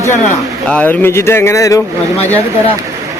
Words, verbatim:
ഒരുമിച്ചിട്ട് എങ്ങനെ തരും? മര്യാദക്ക് തരാം.